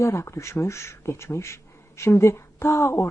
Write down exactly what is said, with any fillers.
yarak düşmüş, geçmiş. Şimdi ta